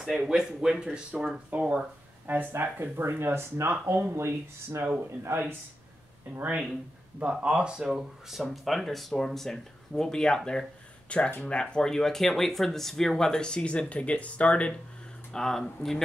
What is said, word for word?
stay with Winter Storm Thor, as that could bring us not only snow and ice and rain, but also some thunderstorms, and we'll be out there tracking that for you. I can't wait for the severe weather season to get started. Um, you know